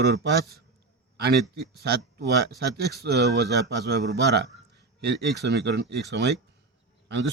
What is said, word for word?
बरोबर पाच आणि ती सात वा सात एक्स वजा पाच वाय बरोबर बारा हे एक समीकरण एक सामायिक